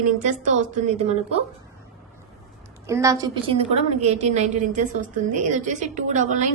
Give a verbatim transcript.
Inches తో వస్తుంది ఇది మనకు. ఇందాక చూపించింది కూడా మనకి ఎయిటీన్ నైన్టీన్ ఇంచెస్ వస్తుంది. ఇది వచ్చేసి టూ డబల్ నైన్